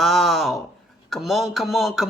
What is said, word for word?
Wow. Come on, come on, come on.